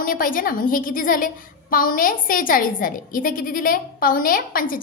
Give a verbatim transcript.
पावणे पाहिजे ना, मग हे किती झाले, पावणे सेहेचाळीस झाले. इथे किती दिले, पावणे पंचेचाळीस.